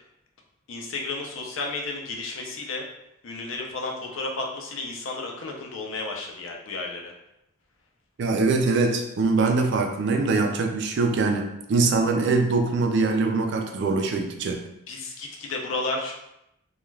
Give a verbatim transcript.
Instagram'ın, sosyal medyanın gelişmesiyle, ünlülerin falan fotoğraf atmasıyla insanlar akın akın dolmaya başladı yani bu yerlere. Ya evet evet bunun ben de farkındayım da yapacak bir şey yok yani. İnsanların el dokunmadığı yerleri bulmak artık zorlaşıyor gittikçe. Biz gitgide buralar